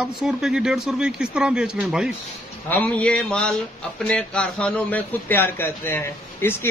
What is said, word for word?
आप सौ रुपए की डेढ़ सौ रुपए की किस तरह बेच रहे हैं भाई? हम ये माल अपने कारखानों में खुद तैयार करते हैं। इसकी